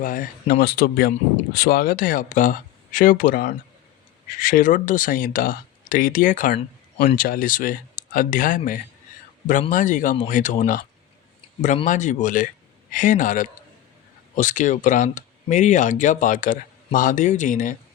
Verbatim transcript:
वाय नमस्तुभ्यम। स्वागत है आपका शिव पुराण श्री रुद्र संहिता तृतीय खंड उनचालीसवें अध्याय में ब्रह्मा जी का मोहित होना। ब्रह्मा जी बोले, हे नारद, उसके उपरांत मेरी आज्ञा पाकर महादेव जी ने